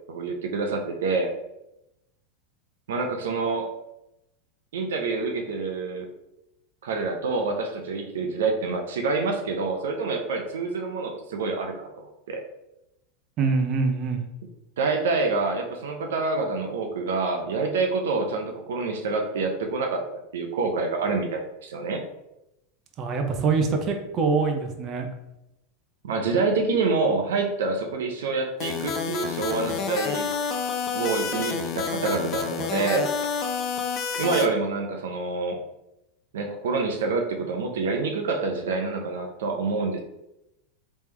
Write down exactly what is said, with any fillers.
言ってくださってて、まあなんかその、インタビューを受けてる彼らと私たちが生きてる時代ってまあ違いますけど、それともやっぱり通ずるものってすごいあるなと思って。うんうんうん。大体が、やっぱその方々の多くが、やりたいことをちゃんと心に従ってやってこなかったっていう後悔があるみたいなんですよね。ああ、やっぱそういう人結構多いんですね。まあ時代的にも入ったらそこで一生やっていくっていう昭和の時代を生き抜いた方々なので、今よりもなんかその、ね、心に従うっていうことはもっとやりにくかった時代なのかなとは思うんです。